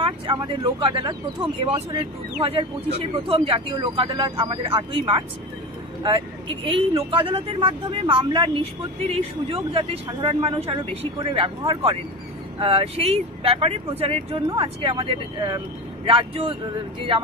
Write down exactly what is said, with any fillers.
March আমাদের লোক আদালত প্রথম এবছরের দু হাজার পঁচিশের প্রথম জাতীয় লোক আদালত আমাদের আটই মার্চ। এই লোক আদালতের মাধ্যমে মামলার নিষ্পত্তির এই সুযোগ যাতে সাধারণ মানুষ আরো বেশি করে ব্যবহার করেন সেই ব্যাপারে প্রচারের জন্য আজকে আমাদের রাজ্য যে